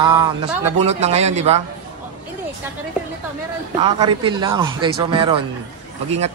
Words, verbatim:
Ah, nas, nabunot na ngayon, di ba? Hindi, kaka-refill nito, meron. Ah, ka-refill lang. Okay, so meron. Mag-ingat